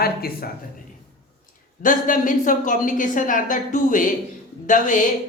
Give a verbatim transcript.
व्यवहार के साधन है। Thus the means of communication are the two way, the way